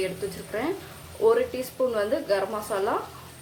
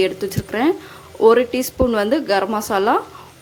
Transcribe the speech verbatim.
எடுத்து வச்சுருக்கிறேன். ஒரு டீஸ்பூன் வந்து கரம் மசாலா,